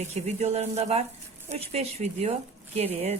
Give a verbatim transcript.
videolarım da var. üç beş video geriye